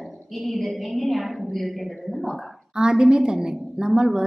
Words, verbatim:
ഇനി ഇത് എങ്ങനെയാണ് ഉപയോഗിക്കേണ്ടതെന്ന് നോക്കാം. ആദ്യമേ തന്നെ നമ്മൾ